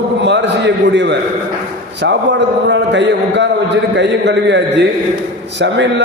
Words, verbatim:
மாறு செய்யக்கூடியவர். சாப்பாடுக்கு முன்னால் கையை உட்கார வச்சுட்டு கையும் கழுவியாச்சு, சமையல்